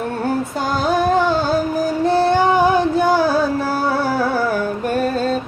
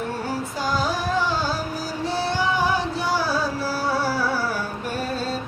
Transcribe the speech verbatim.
सामने आ जाना बे